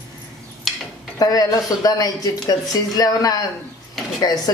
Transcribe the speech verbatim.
तव्याला सुद्धा नाही चिटकत. शिजल्यावर ना काय